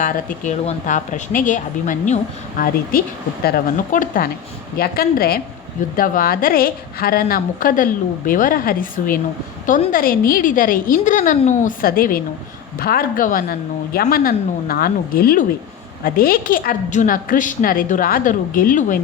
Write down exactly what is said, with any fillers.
ಸಾರಥಿ ಕೇಳುವಂತಹ ಪ್ರಶ್ನೆಗೆ ಅಭಿಮನ್ಯು ಆ ರೀತಿ ಉತ್ತರವನ್ನು ಕೊಡ್ತಾನೆ. ಯಾಕಂದರೆ ಯುದ್ಧವಾದರೆ ಹರನ ಮುಖದಲ್ಲೂ ಬೆವರ ಹರಿಸುವೆನು, ತೊಂದರೆ ನೀಡಿದರೆ ಇಂದ್ರನನ್ನು ಸದೆವೆನು, ಭಾರ್ಗವನನ್ನು ಯಮನನ್ನು ನಾನು ಗೆಲ್ಲುವೆ, ಅದೇಕೆ ಅರ್ಜುನ ಕೃಷ್ಣರೆದುರಾದರೂ ಗೆಲ್ಲುವೆನು.